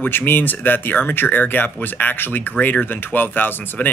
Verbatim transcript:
which means that the armature air gap was actually greater than twelve thousandths of an inch.